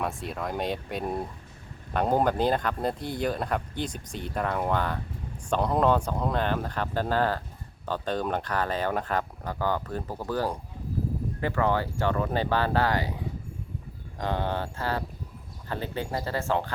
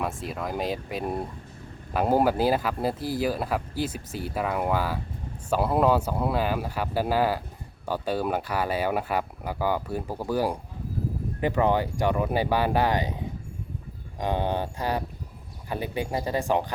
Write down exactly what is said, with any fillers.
ประมาณสี่ร้อยเมตรเป็นหลังมุมแบบนี้นะครับเนื้อที่เยอะนะครับยี่สิบสี่ตารางวาสองห้องนอนสองห้องน้ำนะครับด้านหน้าต่อเติมหลังคาแล้วนะครับแล้วก็พื้นปูกระเบื้องเรียบร้อยจอดรถในบ้านได้ถ้าคันเล็กๆน่าจะได้สองคัน